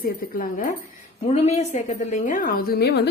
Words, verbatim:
சேர்த்துக்கலாங்க. முழுமையா சேர்க்கறது இல்லைங்க, அதுவுமே வந்து